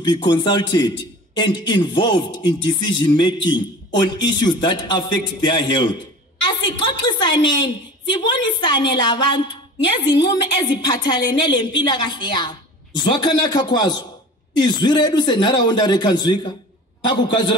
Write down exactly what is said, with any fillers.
be consulted and involved in decision making on issues that affect their health. Asixoxisaneni sibonisane labantu ngezinqumo eziphathelene lempilakahle yabo. Zvakanaka kwazvo izwi redu senharaunda rekanzwika pakugadzira